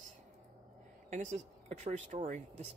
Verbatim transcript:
And this is a true story. This